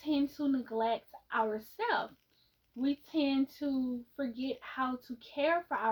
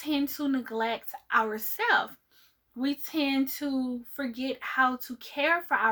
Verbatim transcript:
tend to neglect ourselves. We tend to forget how to care for